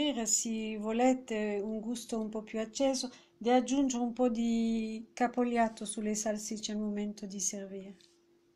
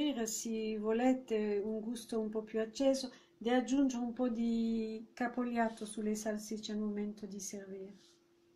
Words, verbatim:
Se volete un gusto un po' più acceso, di aggiungere un po' di capogliato sulle salsicce al momento di servire.